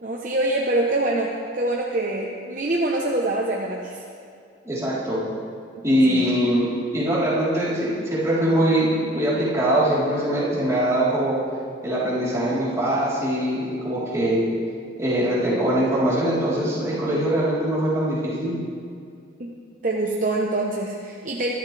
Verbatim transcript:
No, sí, oye, pero qué bueno, qué bueno que mínimo no se los dabas de a gratis. Sí. Y, y no, realmente sí, siempre fui muy, muy aplicado, siempre se me, se me ha dado como el aprendizaje muy fácil y como que eh, retengo buena información, entonces el colegio realmente no fue tan difícil. ¿Te gustó entonces? ¿Y te